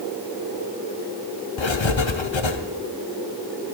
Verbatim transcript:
(no speech)